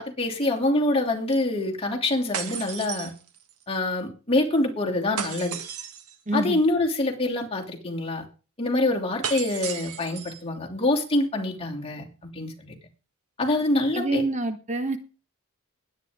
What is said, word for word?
அது பேசி அவங்களோட வந்து கனெக்ஷன்ஸ வந்து நல்லா அ மேற்கொண்டு போறது தான் நல்லது. அது ம்ஹ்ம். இன்னொரு சில பேர்லாம் பார்த்துருக்கீங்களா? இந்த மாரி ஒரு வார்த்தைய பயன்படுத்துவாங்க. கோஸ்டிங் பண்ணிட்டாங்க அப்படின்னு சொல்லிட்டு. அதாவது நல்ல இது பே என்ன வார்த்த?